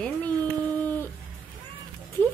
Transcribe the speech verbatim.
Ini. Ki.